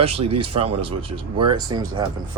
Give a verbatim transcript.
Especially these front windows, which is where it seems to happen first.